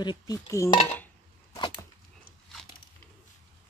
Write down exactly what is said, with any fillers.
Very picking.